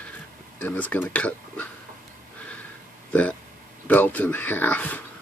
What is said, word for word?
and it's going to cut that belt in half.